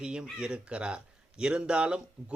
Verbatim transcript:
இருக்கிறார். இருந்தாலும்